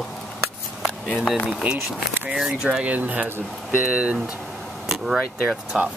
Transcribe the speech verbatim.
And then the ancient fairy dragon has a bend right there at the top.